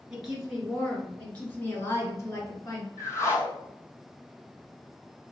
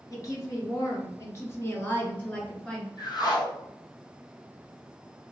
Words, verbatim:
It keeps me warm and keeps me alive until I can find